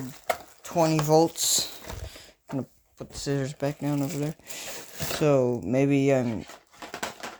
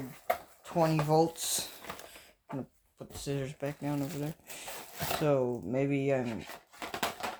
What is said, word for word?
twenty volts. I'm gonna put the scissors back down over there. So maybe I'm